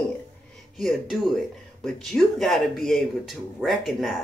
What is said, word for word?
He'll do it. But you got to be able to recognize